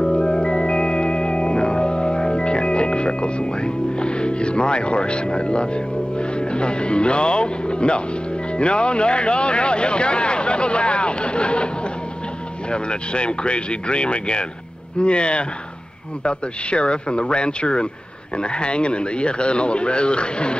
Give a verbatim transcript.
No, you can't take Freckles away. He's my horse, and I love him. I love him. No, no. No, no, no, no. You can't take Freckles away. You're having that same crazy dream again. Yeah. About the sheriff and the rancher and, and the hanging and the yucca and all the...